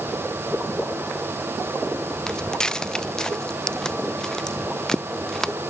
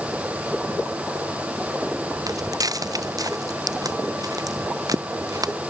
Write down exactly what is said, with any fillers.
(no speech)